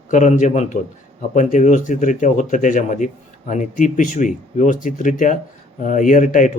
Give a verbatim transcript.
करण जे म्हणतो आपण ते व्यवस्थितरित्या होतं त्याच्यामध्ये आणि ती पिशवी व्यवस्थितरित्या एअरटाईट